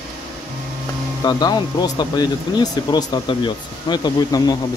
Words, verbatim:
Тогда он просто поедет вниз и просто отобьется. Но это будет намного быстрее.